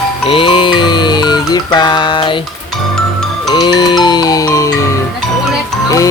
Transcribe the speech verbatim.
Eh, Jipay. Eh.